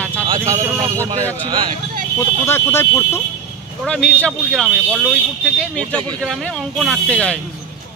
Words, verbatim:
কোথায় কোথায় পড়তো? ওরা মির্জাপুর গ্রামে, বল্লভীপুর থেকে মির্জাপুর গ্রামে অঙ্কন আঁকতে যায়।